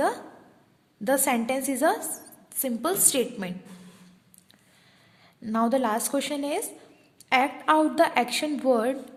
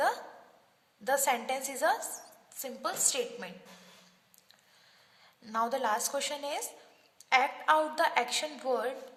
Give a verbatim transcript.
the, the sentence is a simple statement. Now the last question is, act out the action word